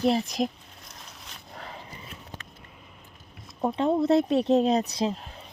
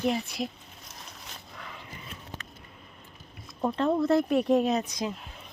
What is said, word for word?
কি আছে, ওটাও বোধহয় পেকে গেছে।